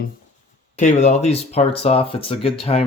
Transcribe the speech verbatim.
Okay, with all these parts off, it's a good time